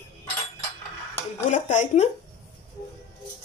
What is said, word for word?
البوله بتاعتنا